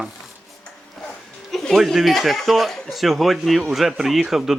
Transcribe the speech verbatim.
Ось дивіться, хто сьогодні вже приїхав до